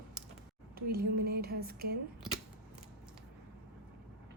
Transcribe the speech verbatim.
to illuminate her skin.